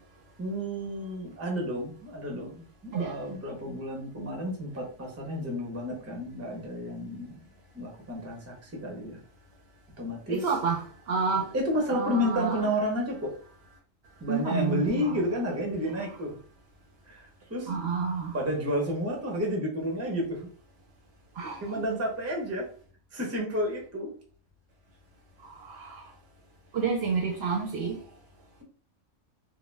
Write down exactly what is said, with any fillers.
Mmm, ada dong ada dong. Ada. Eee, berapa bulan kemarin sempat pasarnya jenuh banget kan, nggak ada yang melakukan transaksi kali ya. Otomatis Itu apa? Eee, itu masalah permintaan eee penawaran aja kok. Banyak yang beli gitu Oh. kan, harganya jadi naik tuh. Terus Ah. pada jual semua tuh harganya jadi turun lagi tuh. Cuma dan sampai aja, sesimpel itu. Udah sih mirip saham sih.